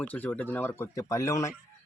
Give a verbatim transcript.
চলছে, ওটার জন্য আবার করতে পারলেও নাই।